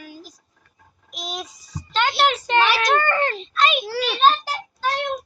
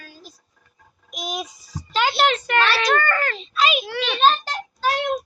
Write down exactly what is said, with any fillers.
It's turtle's turn. My turn. Ay, mm. Nilata tayo.